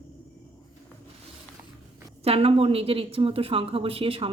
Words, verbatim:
চার নম্বর, নিজের ইচ্ছে মতো সংখ্যা বসিয়ে